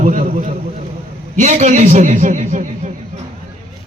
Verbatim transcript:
ये कंडीशन है।